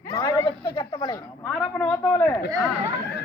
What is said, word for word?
மாரபத்து கத்தவளே Marapana ஓத்தவளே